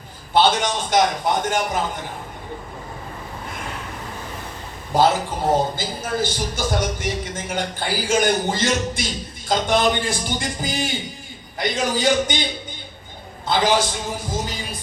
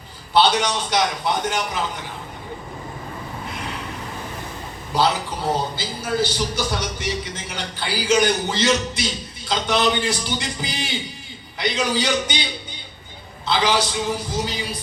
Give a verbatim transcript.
പാതിരാ നമസ്കാരം, പാതിരാ പ്രാർത്ഥന. ബാറക്കുമോ, നിങ്ങൾ ശുദ്ധ സ്ഥലത്തേക്ക് നിങ്ങളുടെ കൈകളെ ഉയർത്തി കർത്താവിനെ സ്തുതിപ്പീൻ. കൈകൾ ഉയർത്തി ആകാശവും ഭൂമിയും